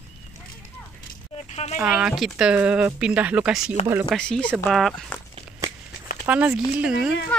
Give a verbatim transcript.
Uh, kita pindah lokasi, ubah lokasi sebab panas gila.